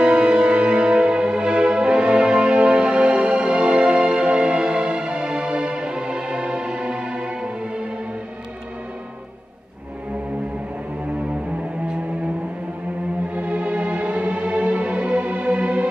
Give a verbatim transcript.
(no speech)